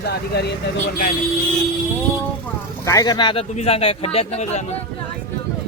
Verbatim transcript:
अधिकारी येत नाही तो पण काय नाही. काय करणार आता तुम्ही सांगा, खड्ड्यात नका जाणं.